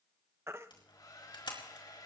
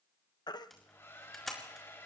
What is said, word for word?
(no speech)